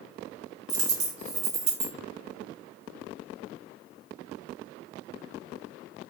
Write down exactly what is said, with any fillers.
(no speech)